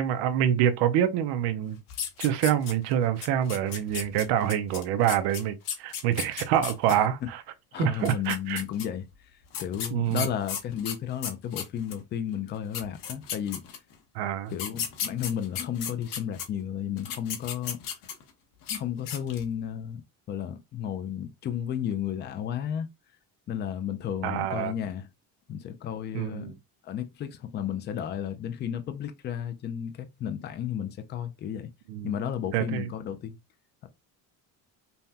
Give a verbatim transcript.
mà mình biết có biết nhưng mà mình chưa xem, mình chưa dám xem bởi vì mình nhìn cái tạo hình của cái bà đấy mình mình thấy sợ quá. mình, mình cũng vậy, kiểu ừ. đó là cái hình như cái đó là cái bộ phim đầu tiên mình coi ở rạp á, tại vì à. kiểu bản thân mình là không có đi xem rạp nhiều, tại vì mình không có không có thói quen uh, gọi là ngồi chung với nhiều người lạ quá, nên là mình thường à. coi ở nhà, mình sẽ coi uh, ừ. ở Netflix, hoặc là mình sẽ đợi là đến khi nó public ra trên các nền tảng thì mình sẽ coi kiểu vậy. ừ. Nhưng mà đó là bộ thế phim thì... mình coi đầu tiên.